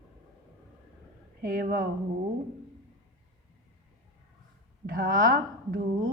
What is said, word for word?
हेवहु ढा ढू